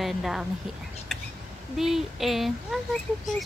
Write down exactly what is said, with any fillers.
And down here. The end.